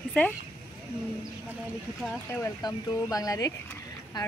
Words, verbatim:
পিছে মানে লিখি থোৱা আছে ৱেলকাম টু বাংলাদেশ